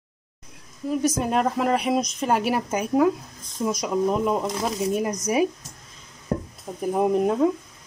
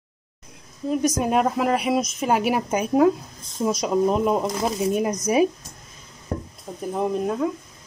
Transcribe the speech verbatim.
نقول بسم الله الرحمن الرحيم ونشوف العجينه بتاعتنا. بصوا ما شاء الله، الله اكبر، جميله ازاي. خد الهوا منها.